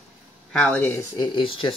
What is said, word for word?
how it is. It is just